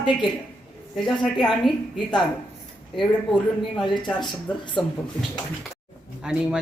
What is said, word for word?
ते केलं, त्याच्यासाठी आम्ही इथं आलो. एवढे बोलून मी माझे चार शब्द संपवते. आणि